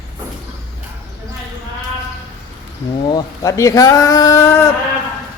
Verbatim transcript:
โอ้สวัสดีครับ